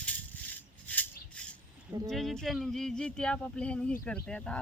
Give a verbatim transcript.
जे जिथे जे जिथे आपापल्या ह्याने हे करते आता